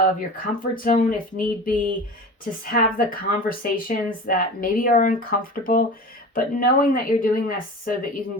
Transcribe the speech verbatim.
of your comfort zone if need be, to have the conversations that maybe are uncomfortable, but knowing that you're doing this so that you can